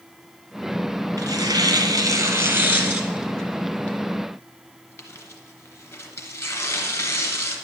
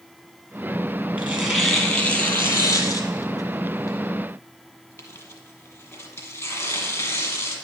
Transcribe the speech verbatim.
(no speech)